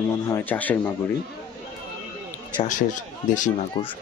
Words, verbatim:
মনে হয় চাষের মাগুরই, চাষের দেশি মাগুর।